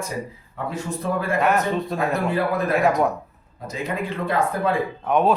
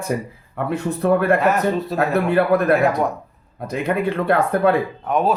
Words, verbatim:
আছেন আপনি সুস্থভাবে দেখাচ্ছেন, একদম নিরাপদে দেখাচ্ছেন। আচ্ছা, এখানে কি লোকে আসতে পারে? অবশ্যই।